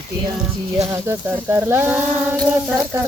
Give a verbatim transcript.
सरकारला सरकारला